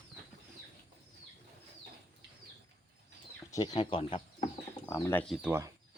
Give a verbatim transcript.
เช็คให้ก่อนครับว่ามันได้กี่ตัว